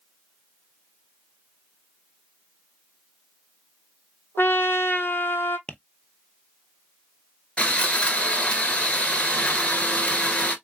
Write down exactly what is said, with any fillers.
(no speech)